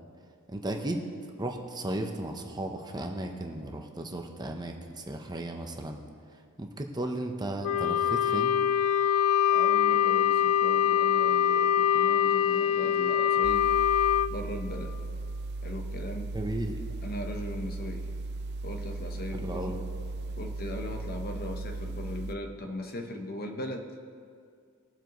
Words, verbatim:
انت اكيد رحت صيفت مع صحابك في اماكن، رحت زرت اماكن سياحية مثلا. ممكن تقولي انت انت لفيت فين؟ اقول لك يا رئيس الفاضل، انا كنت ناوي ذات مره اطلع اصيف بره البلد. حلو الكلام. جميل. انا رجل مصري، فقلت اطلع صيف حلو أوي. بره. قلت قبل ما اطلع بره واسافر بره البلد، طب ما اسافر جوه البلد.